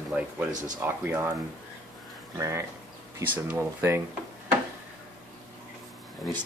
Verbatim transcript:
like, what is this, Aqueon piece of little thing. And he's